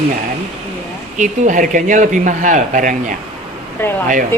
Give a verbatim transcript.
iya. Itu harganya lebih mahal barangnya. Relatif Ayo.